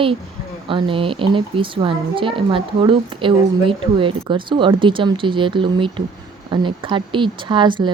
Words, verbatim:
અને એને પીસવાનું છે. એમાં થોડુંક એવું મીઠું એડ કરશું, અડધી ચમચી જેટલું મીઠું, અને ખાટી છાશ